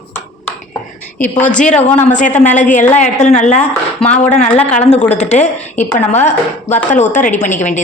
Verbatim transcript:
இப்போது ஜீரகம் நம்ம சேர்த்த மிளகு எல்லா இடத்துலையும் நல்லா மாவோட நல்லா கலந்து கொடுத்துட்டு இப்போ நம்ம வத்தல் ஊற்ற ரெடி பண்ணிக்க வேண்டியது.